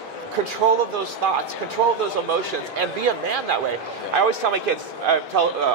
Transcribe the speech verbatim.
control of those thoughts, control of those emotions, and be a man that way. Yeah. I always tell my kids, I tell uh,